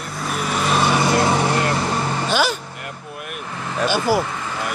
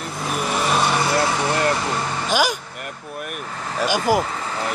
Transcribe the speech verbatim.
Apple. Huh? Apple eight. Apple. Apple.